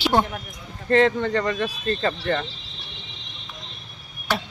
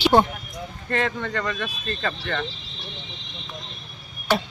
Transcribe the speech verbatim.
खेत में जबरदस्ती कब्जा।